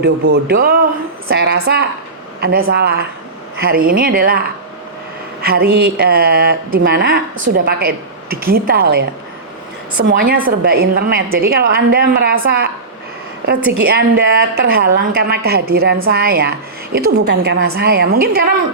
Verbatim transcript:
Bodoh-bodoh, saya rasa Anda salah. Hari ini adalah hari eh, dimana sudah pakai digital ya. Semuanya serba internet. Jadi kalau Anda merasa rezeki Anda terhalang karena kehadiran saya, itu bukan karena saya. Mungkin karena